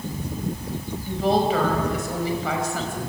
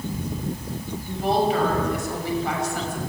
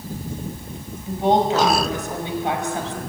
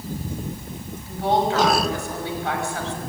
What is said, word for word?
No problem, it's only five cents a